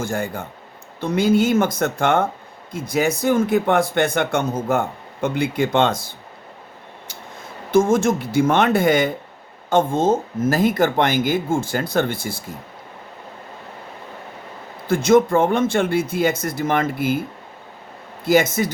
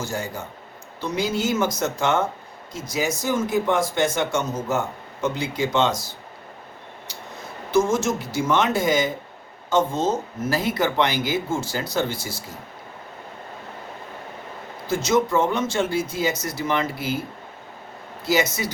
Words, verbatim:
हो जाएगा। तो मेन यही मकसद था कि जैसे उनके पास पैसा कम होगा पब्लिक के पास, तो वो जो डिमांड है अब वो नहीं कर पाएंगे गुड्स एंड सर्विसेज की। तो जो प्रॉब्लम चल रही थी एक्सेस डिमांड की कि एक्सेस